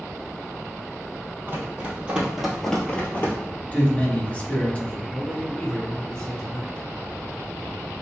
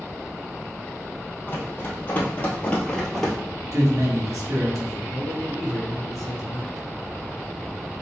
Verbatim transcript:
Good many conspiratorial leader is at work.